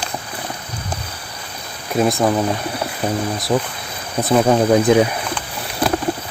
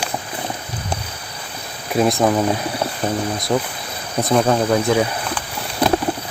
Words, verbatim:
Krimis mamanya, saya mau masuk dan semoga nggak banjir ya.